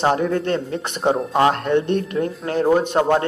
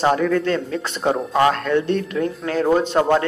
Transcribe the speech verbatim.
સારી રીતે મિક્સ કરો. આ હેલ્ધી ડ્રિંકને રોજ સવારે